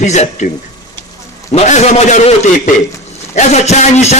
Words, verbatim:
fizettünk. Na ez a magyar o té pé. Ez a Csányi